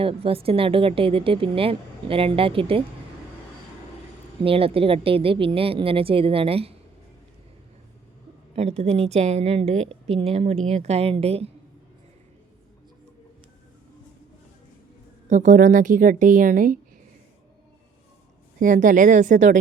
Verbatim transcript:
First നടു cut ചെയ്തിട്ട് പിന്നെ രണ്ടാക്കിയിട്ട് നീളത്തിൽ കട്ട് ചെയ്ത് പിന്നെ ഇങ്ങനെ ചെയ്തതാണ്. അടുത്തത് ഇനി ചേന ഉണ്ട്, പിന്നെ മുരിങ്ങക്കായ ഉണ്ട്. ഓരോന്നാക്കി കട്ട് ചെയ്യാണ്. ഞാൻ തലേ ദിവസം തുടങ്ങി